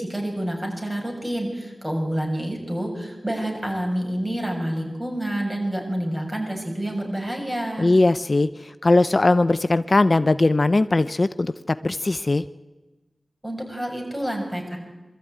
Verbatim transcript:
jika digunakan secara rutin. Keunggulannya itu, bahan alami ini ramah lingkungan dan nggak meninggalkan residu yang berbahaya. Iya sih, kalau soal membersihkan kandang bagian mana yang paling sulit untuk tetap bersih sih? Untuk hal itu, lantai